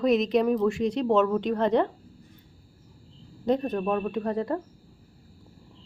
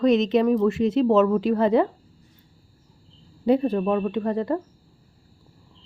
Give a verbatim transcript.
এদিকে আমি বসিয়েছি বরবটি ভাজা, দেখেছো বরবটি ভাজাটা।